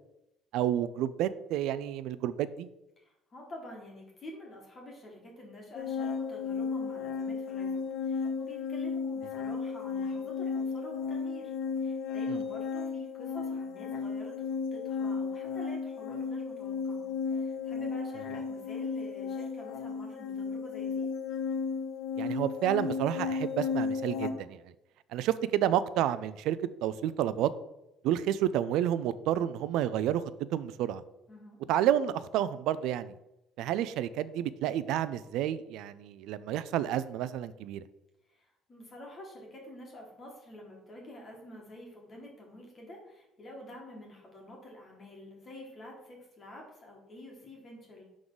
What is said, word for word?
أو جروبات يعني من الجروبات دي؟ آه طبعًا، يعني كتير من أصحاب الشركات الناشئة شاركوا تجاربهم مع الأزمات في الريفت، وبيتكلموا بصراحة عن لحظات الخسارة والتغيير. دايمًا إمم. برضه في قصص عن ناس غيّرت خطتها أو حتى لقت حلول غير متوقعة. تحب بقى أشاركك مثال لشركة مثلًا مرّت بتجربة زي دي؟ يعني هو فعلًا بصراحة أحب أسمع مثال جدًا يعني. أنا شُفت كده مقطع من شركة توصيل طلبات، دول خسروا تمويلهم واضطروا إن هم يغيّروا خطتهم بسرعة، اهم. واتعلموا من أخطائهم برضه يعني. فهل الشركات دي بتلاقي دعم إزاي يعني لمّا يحصل أزمة مثلًا كبيرة؟ بصراحة الشركات الناشئة في مصر لما بتواجه أزمة زي فقدان التمويل كده بيلاقوا دعم من حضانات الأعمال زي فلات ستة لابس أو إيه يو سي Venture.